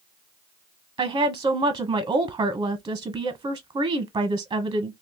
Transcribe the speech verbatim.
I had so much of my old heart left as to be at first grieved by this evident